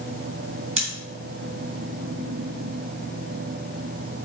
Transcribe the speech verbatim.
(no speech)